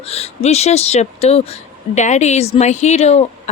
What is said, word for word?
wishes చెప్తూ daddy is my hero